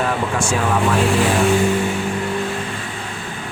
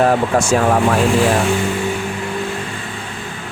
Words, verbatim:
bekas yang lama ini ya.